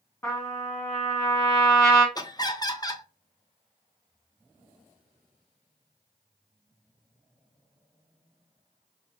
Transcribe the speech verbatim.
(no speech)